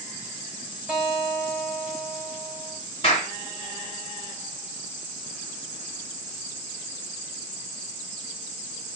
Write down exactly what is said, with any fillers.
(no speech)